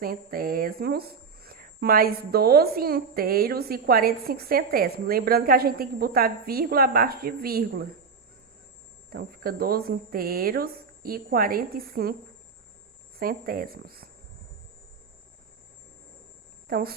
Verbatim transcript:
centésimos, mais doze inteiros e quarenta e cinco centésimos. Lembrando que a gente tem que botar vírgula abaixo de vírgula. Então, fica doze inteiros e quarenta e cinco centésimos. Então,